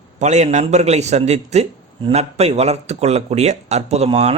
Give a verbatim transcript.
பழைய நண்பர்களை சந்தித்து நட்பை வளர்த்து கொள்ளக்கூடிய அற்புதமான